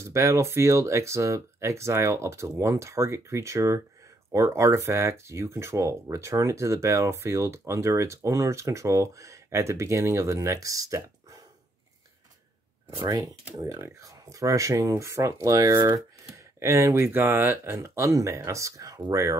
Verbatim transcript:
The battlefield, exile, exile up to one target creature or artifact you control. Return it to the battlefield under its owner's control at the beginning of the next step. Alright, we got a Threshing, Front Layer, and we've got an Unmask rare.